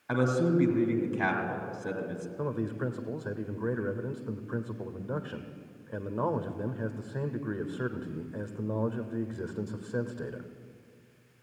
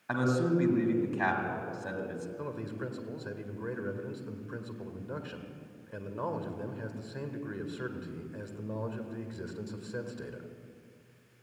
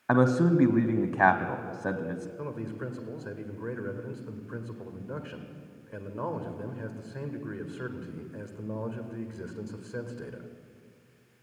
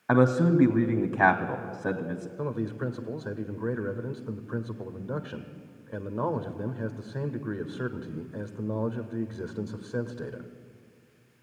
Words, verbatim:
I must soon be leaving the capital, said the visitor. Some of these principles have even greater evidence than the principle of induction, and the knowledge of them has the same degree of certainty as the knowledge of the existence of sense data.